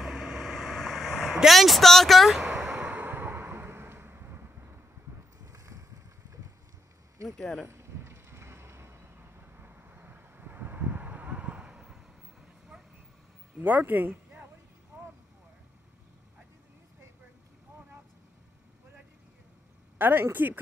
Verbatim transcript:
Gang stalker! Look at her. Working. Working? Yeah, what did you call me for? I did the newspaper and you keep calling out to me. What did I do to you? I didn't keep